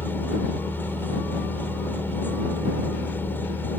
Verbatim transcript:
(no speech)